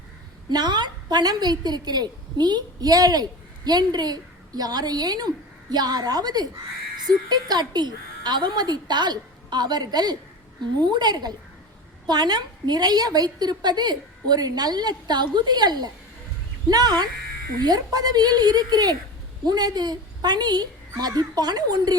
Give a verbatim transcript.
நான் பணம் வைத்திருக்கிறேன், நீ ஏழை என்று யாரையேனும் யாராவது சுட்டிக்காட்டி அவமதித்தால் அவர்கள் மூடர்கள். பணம் நிறைய வைத்திருப்பது ஒரு நல்ல தகுதி அல்ல. நான் உயர் பதவியில் இருக்கிறேன், உனது பணி மதிப்பான ஒன்று